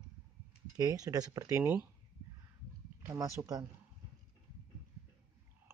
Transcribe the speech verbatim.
Oke, sudah seperti ini. Kita masukkan